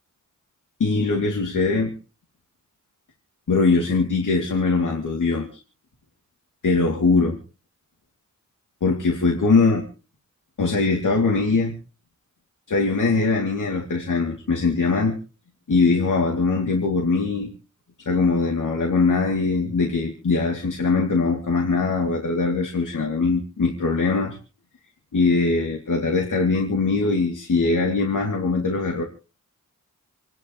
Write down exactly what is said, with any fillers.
Y lo que sucede, bro, yo sentí que eso me lo mandó Dios, te lo juro, porque fue como, o sea, yo estaba con ella, o sea, yo me dejé de la niña de los tres años, me sentía mal, y yo dije, "Guau, va a tomar un tiempo por mí, o sea, como de no hablar con nadie, de que ya sinceramente no busco más nada, voy a tratar de solucionar mis, mis problemas y de tratar de estar bien conmigo y si llega alguien más no cometer los errores".